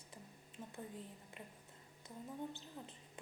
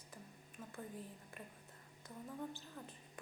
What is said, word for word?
там на повії, наприклад, то вона вам зраджує.